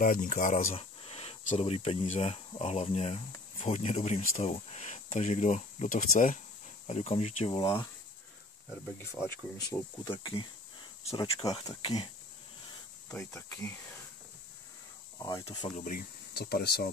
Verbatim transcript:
Parádní káraza za dobrý peníze a hlavně v hodně dobrým stavu. Takže kdo, kdo to chce, ať okamžitě volá. Airbagy v áčkovém sloupku taky, v zračkách taky, tady taky. A je to fakt dobrý. Za padesát